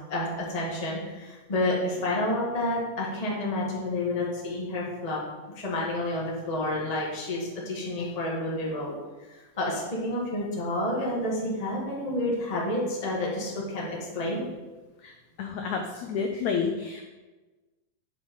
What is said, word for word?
uh, attention. But despite all of that, I can't imagine a day without seeing her flop dramatically on the floor like she's auditioning for a movie role. Uh, speaking of your dog, uh, does he have any weird habits uh, that you still can't explain? Oh, absolutely.